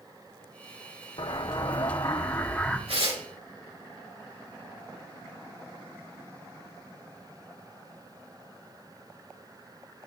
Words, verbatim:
(no speech)